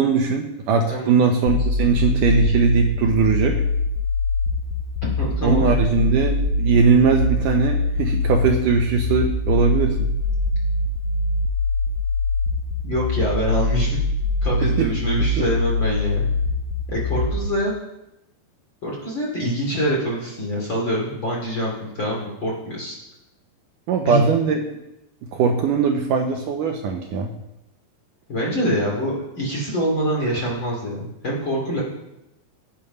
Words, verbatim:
Bunu düşün. Artık bundan sonrası senin için tehlikeli deyip durduracak. Tamam. Onun haricinde yenilmez bir tane kafes dövüşçüsü olabilirsin. Yok ya, ben almışım. Kafes dövüşmemiş sevmem ben ya. E Korkuz'da ya. Korkuz'da hep de ilginç şeyler yapabilirsin ya. Sallıyorum. Bungee jumping, tamam mı? Korkmuyorsun. Ama bazen de korkunun da bir faydası oluyor sanki ya. Bence de ya, bu ikisi de olmadan yaşanmaz ya. Hem korkuyla